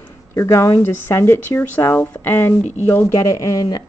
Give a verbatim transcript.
you're going to send it to yourself, and you'll get it in